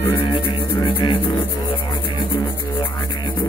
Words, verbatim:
(no speech)